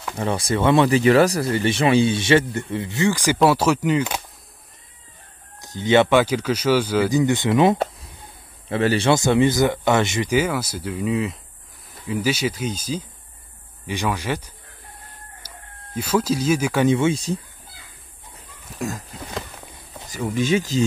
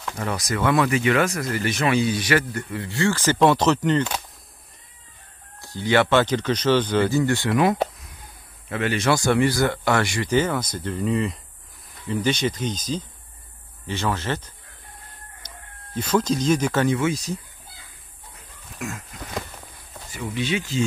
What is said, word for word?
Alors c'est vraiment dégueulasse, les gens ils jettent, vu que c'est pas entretenu, qu'il n'y a pas quelque chose digne de ce nom, eh bien, les gens s'amusent à jeter, hein, c'est devenu une déchetterie ici, les gens jettent. Il faut qu'il y ait des caniveaux ici, c'est obligé qu'il y ait